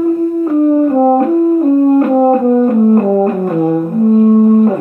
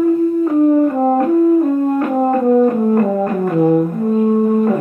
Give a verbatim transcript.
(no speech)